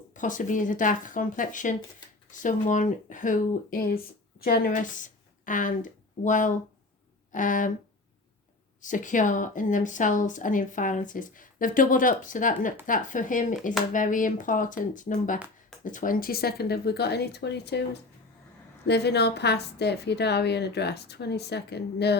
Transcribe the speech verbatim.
possibly is a darker complexion, someone who is generous and well um, secure in themselves and in finances. They've doubled up, so that that for him is a very important number. The twenty-second, have we got any twenty-twos? Living or past, date for your diary and address. twenty-second, no.